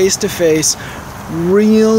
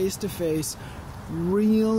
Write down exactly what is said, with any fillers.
face to face, real